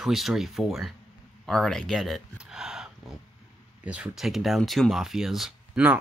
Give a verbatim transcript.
Toy Story four. Alright, I get it. Well, guess we're taking down two mafias. Not